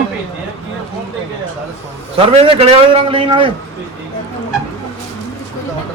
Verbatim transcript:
survey ਦੇ ਗਲੇ ਵਾਲੇ ਰੰਗ ਲੈਣ ਵਾਲੇ